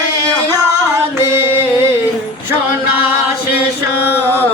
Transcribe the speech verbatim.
হালে সোনা শেষ